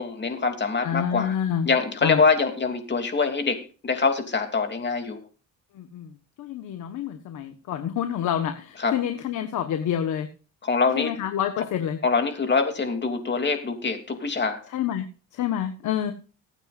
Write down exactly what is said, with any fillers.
อืม เน้นความสามารอถา มากกว่า ยัง เขคา่เรียกะ ว่า ยัง ยังมีตัวช่วยให้เด็กได้เข้าศึกษาต่อได้ง่ายอยู่ อืม ๆ ก็ยังดีเนาะ ไม่เหมือนสมัยก่อน โน้น ของเราน่ะ ครคัือเน้นคะแนนสอบอย่างเดียวเลย ของเรานี่ ใช่ไหมคะ ร้อยเปอรข ์เซ็นต์ เลย? ของเรานี่คือ ร้อยเปอร์เซ็นต์ ดูตัวเลข ดูเกรดทุกวิชา ใช่ไหม ใช่ไหม? เออ